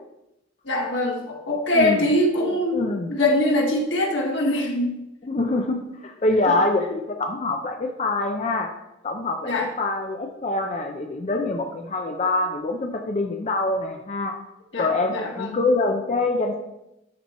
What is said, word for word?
Dạ vâng, ok, Ừm, tí cũng ừm. gần như là chi tiết rồi còn gì. Bây giờ giờ chị sẽ tổng hợp lại cái file ha, tổng hợp lại cái Dạ, file Excel nè, địa điểm đến ngày một, ngày hai, ngày ba, ngày bốn chúng ta sẽ đi những đâu nè ha. Rồi dạ, em dạ cũng vâng. cứ lên cái danh